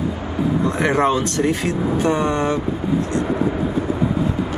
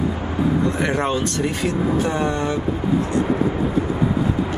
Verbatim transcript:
around Sri Fita